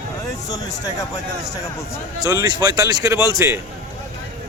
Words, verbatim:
চল্লিশ টাকা পঁয়তাল্লিশ টাকা বলছে। চল্লিশ পঁয়তাল্লিশ করে বলছে।